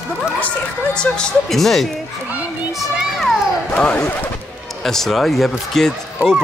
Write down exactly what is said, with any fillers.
Waarom is hij echt nooit zo snoepjes? Nee. Ah, Esra, je hebt het verkeerd open.